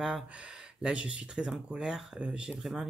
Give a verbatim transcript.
Là, là, je suis très en colère. Euh, j'ai vraiment